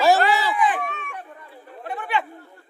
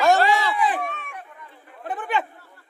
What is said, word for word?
Ayo,